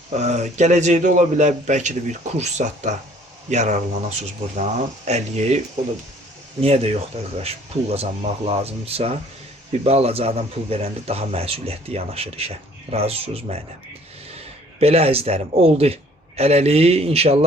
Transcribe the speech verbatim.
Gələcəkdə ola bilər, bəlkə də bir kurs zətdə yararlanasınız buradan. Əliyib, o da niyə də yoxdur arkadaş, pul qazanmaq lazımdırsa, bir balaca adam pul verəndə daha məsuliyyətli yanaşır işə. Razısınız mənə. Belə əzizlərim, oldu. Ələli inşallah.